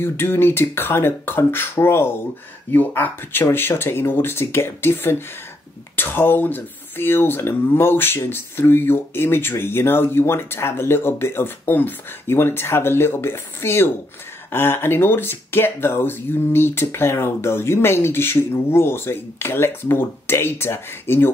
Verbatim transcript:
You do need to kind of control your aperture and shutter in order to get different tones and feels and emotions through your imagery. You know, you want it to have a little bit of oomph. You want it to have a little bit of feel. Uh, and in order to get those, you need to play around with those. You may need to shoot in RAW so it collects more data in your